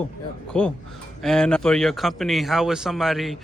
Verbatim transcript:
Yep. Cool. And for your company, how would somebody